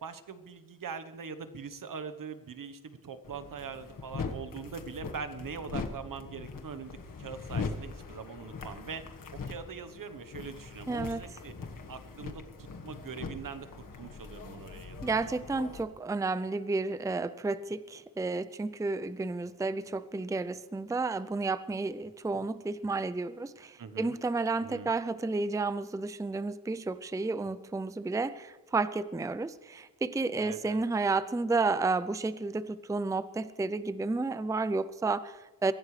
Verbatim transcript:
başka bir bilgi geldiğinde ya da birisi aradı, biri işte bir toplantı ayarladı falan olduğunda bile ben neye odaklanmam gerektiğini önümdeki kağıt sayesinde hiçbir zaman unutmam. Ve o kağıda yazıyorum ya, şöyle düşünüyorum. Evet. Sürekli aklımda tutma görevinden de kurtulmuş oluyorum oraya yazıyorum. Gerçekten çok önemli bir e, pratik. E, çünkü günümüzde birçok bilgi arasında bunu yapmayı çoğunlukla ihmal ediyoruz. Hı Ve hı. muhtemelen Hı hı. tekrar hatırlayacağımızı düşündüğümüz birçok şeyi unuttuğumuzu bile fark etmiyoruz. Peki e, Evet, senin evet. hayatında e, bu şekilde tuttuğun not defteri gibi mi var, yoksa e,